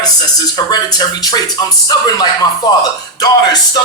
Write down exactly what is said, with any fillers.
ancestors, hereditary traits. I'm stubborn like my father. Daughters, stubborn.